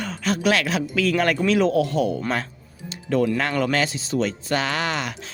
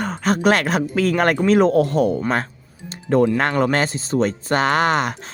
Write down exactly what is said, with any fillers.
หักแหลกหักปิงอะไรก็ไม่รู้โอ้โหมาโดนนั่งแล้วแม่สวยๆจ้า